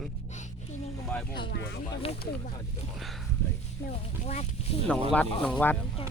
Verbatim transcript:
หนองวัดหนองวัดหนองวัด